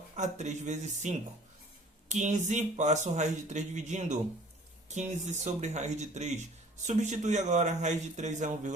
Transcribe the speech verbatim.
a três vezes cinco. quinze, passo raiz de três dividindo. quinze sobre raiz de três. Substitui agora a raiz de três a um vírgula